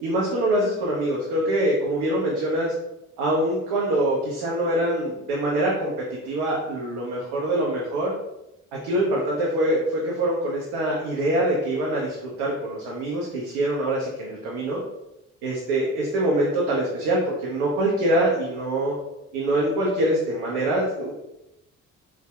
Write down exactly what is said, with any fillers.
Y más cuando lo haces con amigos. Creo que, como bien lo mencionas, aun cuando quizá no eran de manera competitiva lo mejor de lo mejor, aquí lo importante fue fue que fueron con esta idea de que iban a disfrutar con los amigos que hicieron, ahora sí que en el camino, este este momento tan especial, porque no cualquiera y no y no en cualquier, este, manera